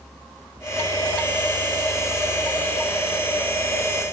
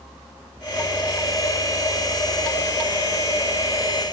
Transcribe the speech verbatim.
(no speech)